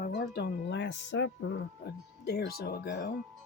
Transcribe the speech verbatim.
I worked on The Last Supper a day or so ago.